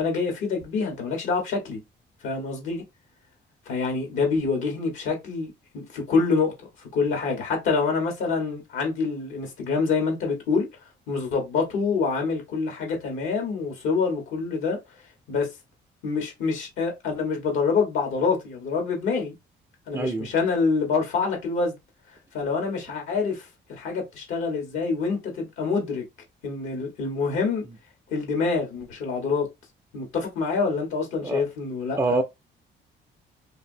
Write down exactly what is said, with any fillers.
انا جاي افيدك بيها، انت مالكش دعوه بشكلي، فاهم قصدي؟ فيعني ده بيواجهني بشكل في كل نقطه في كل حاجه. حتى لو انا مثلا عندي الانستجرام زي ما انت بتقول مظبطه وعامل كل حاجه تمام وصور وكل ده، بس مش مش انا مش بدربك بعضلاتي، انا بدربك بدماغي. انا مش أيوه. مش انا اللي برفع لك الوزن. فلو انا مش عارف الحاجه بتشتغل ازاي وانت تبقى مدرك ان المهم الدماغ مش العضلات، متفق معايا ولا انت اصلا شايف انه لا؟ اه